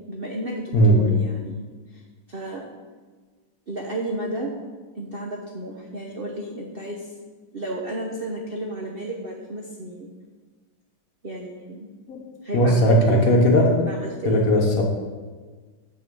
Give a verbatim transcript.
بما إنك دكتور إمم. يعني، فلأي مدى أنت عندك طموح؟ يعني قُل لي أنت عايز لو أنا مثلًا هاتكلم على مالك بعد خمس سنين يعني هيبقى بُص، أنا أنا قد كده، إيه؟ كده، وهتكون عملت كده، إيه؟ كده السفر.